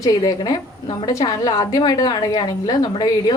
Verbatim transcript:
ചെയ്തേക്കണേ. നമ്മുടെ ചാനൽ ആദ്യമായിട്ട് കാണുകയാണെങ്കിൽ നമ്മുടെ വീഡിയോ